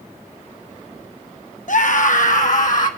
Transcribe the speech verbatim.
(no speech)